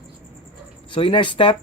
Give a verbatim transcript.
So, inner step,